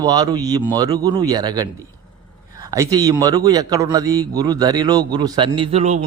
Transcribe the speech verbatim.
వారు ఈ మరుగును ఎరగండి. అయితే ఈ మరుగు ఎక్కడున్నది? గురు దరిలో, గురు సన్నిధిలో